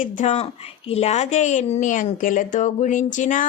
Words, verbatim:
సిద్ధం. ఇలాగే ఎన్ని అంకెలతో గుణించినా